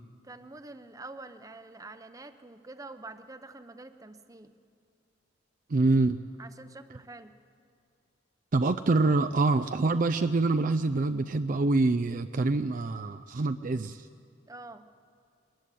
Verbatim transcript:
كان موديل الاول إعل- اعلانات وكده، وبعد كده دخل مجال التمثيل امم عشان شكله حلو. طب اكتر اه حوار بقى الشكل ده، انا بلاحظ البنات بتحب قوي كريم آه، احمد عز. اه